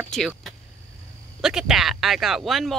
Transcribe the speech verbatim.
up to. Look at that. I got one more.